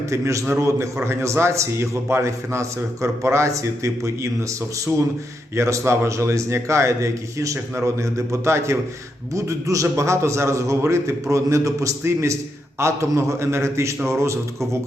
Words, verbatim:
міжнародних організацій і глобальних фінансових корпорацій типу Інни Совсун, Ярослава Железняка і деяких інших народних депутатів будуть дуже багато зараз говорити про недопустимість атомного енергетичного розвитку в Україні.